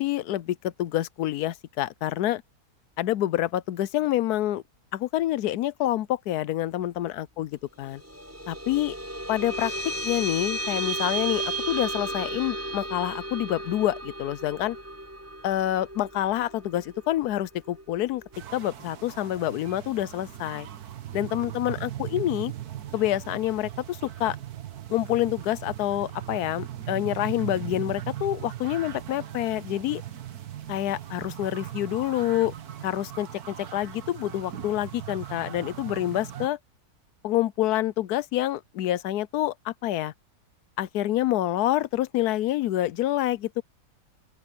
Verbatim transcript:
Tapi lebih ke tugas kuliah sih, Kak, karena ada beberapa tugas yang memang aku kan ngerjainnya kelompok ya dengan teman-teman aku gitu kan. Tapi pada praktiknya nih, kayak misalnya nih, aku tuh udah selesaiin makalah aku di bab dua gitu loh, sedangkan, eee, makalah atau tugas itu kan harus dikumpulin ketika bab satu sampai bab lima tuh udah selesai. Dan teman-teman aku ini, kebiasaannya mereka tuh suka ngumpulin tugas atau apa ya, eee, nyerahin bagian mereka tuh waktunya mepet-mepet. Jadi kayak harus nge-review dulu, harus ngecek-ngecek lagi tuh butuh waktu lagi kan, Kak, dan itu berimbas ke pengumpulan tugas yang biasanya tuh, apa ya, akhirnya molor terus nilainya juga jelek gitu.